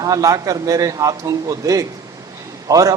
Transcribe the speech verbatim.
यहाँ लाकर मेरे हाथों को देख और